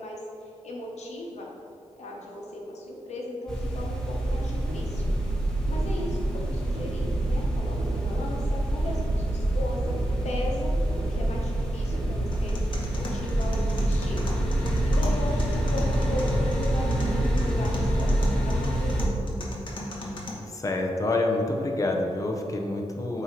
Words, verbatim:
mais emotiva, a de você ir com a sua empresa, então se torna um pouco mais difícil. Mas é isso que eu tô sugerindo, né, coloca na balança, conversa com sua esposa, pesa o que é mais difícil para você continuar a insistir, e daí vamos Certo, olha, muito obrigado, viu? Eu fiquei muito